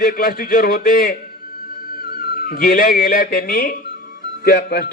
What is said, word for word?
class teacher होते, गेल्या गेल्या त्यांनी त्या क्लास